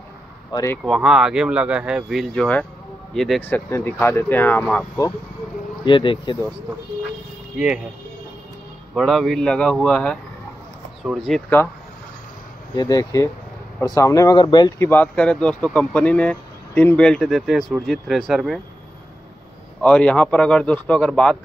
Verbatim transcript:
और एक वहाँ आगे में लगा है व्हील जो है, ये देख सकते हैं, दिखा देते हैं हम आपको। ये देखिए दोस्तों, ये है बड़ा व्हील लगा हुआ है सुरजीत का, ये देखिए। और सामने में अगर बेल्ट की बात करें दोस्तों, कंपनी ने तीन बेल्ट देते हैं सुरजीत थ्रेसर में। और यहाँ पर अगर दोस्तों अगर बात